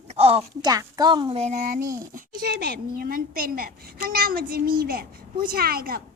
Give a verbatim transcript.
ออกจากกล้องเลยนะนี่ไม่ใช่แบบนี้มันเป็นแบบข้างหน้ามันจะมีแบบผู้ชายกับ